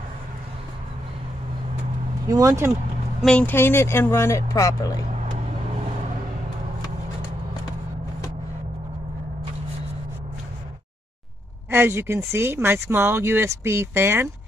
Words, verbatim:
You want to maintain it and run it properly. As you can see, my small U S B fan